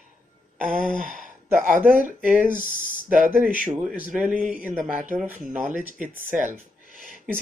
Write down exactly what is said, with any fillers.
Uh, the other is the other issue is really in the matter of knowledge itself. You see,